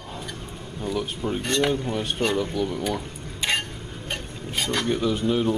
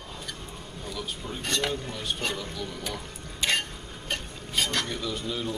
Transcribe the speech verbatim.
That looks pretty good. I'm going to stir it up a little bit more. Make sure we get those noodles